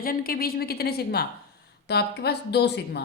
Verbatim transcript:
Hydrogen के बीच में कितने सिग्मा, तो आपके पास दो सिग्मा।